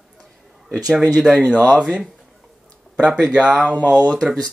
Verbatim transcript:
Eu tinha vendido a M nove para pegar uma outra pistola